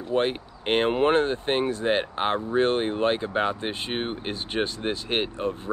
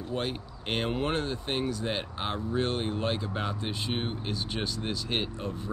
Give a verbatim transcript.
white. And one of the things that I really like about this shoe is just this hit of red.